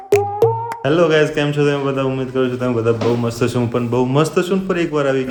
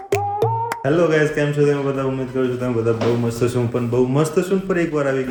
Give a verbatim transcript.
Hello guys, કેમ છો તમે બધા? ઉમેદ કરું છું તમે બધા બહુ મસ્ત છો. હું પણ બહુ મસ્ત છું. પર એકવાર આવી